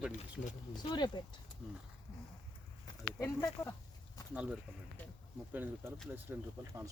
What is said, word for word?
సూర్యాపేట ఎంత నలభై రూపాయలు ముప్పై ఎనిమిది రూపాయలు ప్లస్ రెండు రూపాయలు ట్రాన్స్ఫర్.